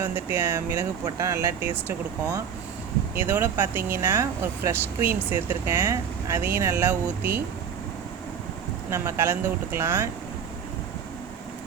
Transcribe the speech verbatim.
வந்து மிளகு போட்டால் நல்லா டேஸ்ட்டு கொடுக்கும். இதோடு பார்த்திங்கன்னா ஒரு ஃப்ரெஷ் க்ரீம் சேர்த்துருக்கேன். அதையும் நல்லா ஊற்றி நம்ம கலந்து விட்டுக்கலாம்.